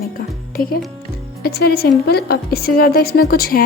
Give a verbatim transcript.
का, ठीक है। It's very simple. अब इससे ज़्यादा इसमें कुछ है